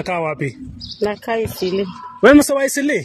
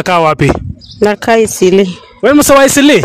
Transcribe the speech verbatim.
Ka wapi? Na kai Isili. Wewe msa wa Isili?